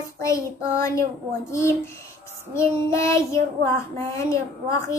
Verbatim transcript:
الشيطان الرجيم بسم الله الرحمن الرحيم